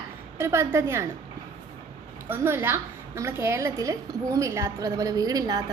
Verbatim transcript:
ഒരു പദ്ധതിയാണ്. ഒന്നുമില്ല, നമ്മൾ കേരളത്തിൽ ഭൂമി ഇല്ലാത്തവർ, അതുപോലെ വീടില്ലാത്ത